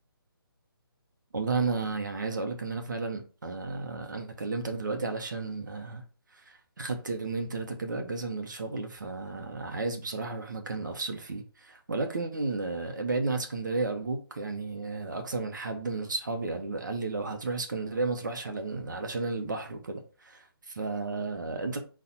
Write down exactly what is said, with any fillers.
والله انا يعني عايز اقول لك ان انا فعلا آه، انا كلمتك دلوقتي علشان آه، خدت يومين ثلاثه كده اجازه من الشغل، فعايز بصراحه اروح مكان افصل فيه. ولكن آه، ابعدنا عن اسكندريه ارجوك. يعني آه، اكتر من حد من اصحابي قال قال لي لو هتروح اسكندريه ما تروحش على علشان البحر وكده. فانت